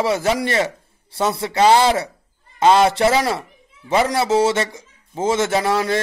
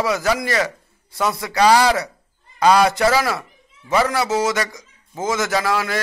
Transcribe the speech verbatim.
जन्य संस्कार आचरण वर्ण बोधक बोध जनाने